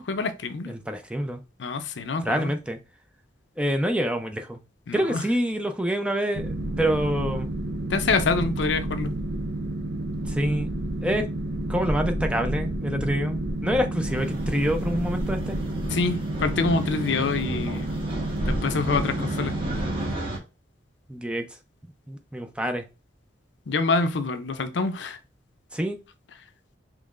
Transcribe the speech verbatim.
¿Fue para Scream? El para Screamlo. No, sí, no me acuerdo. Probablemente. Eh, no he llegado muy lejos. Creo que No. sí lo jugué una vez, pero Te hace Saturn podría jugarlo. sí. Es como lo más destacable del Atrevido. ¿No era exclusivo el Trio por un momento este? Sí, partió como tres D O y después se jugó a otras consolas. Gex, mi compadre. Yo más en fútbol, ¿lo saltamos? Sí,